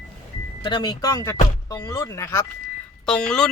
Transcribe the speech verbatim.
ก็จะมีกล้องกระจกตรงรุ่นนะครับตรงรุ่น